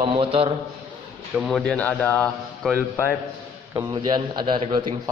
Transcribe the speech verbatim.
motor, kemudian ada coil pipe, kemudian ada regulating valve.